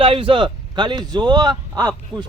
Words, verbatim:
આવ્યું છે ખાલી જો આ